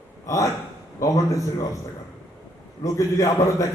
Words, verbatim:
আর গভর্নেন্সের ব্যবস্থা করা। লোকে যদি আবারও দেখে